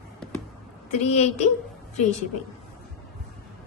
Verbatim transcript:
three eighty free shipping.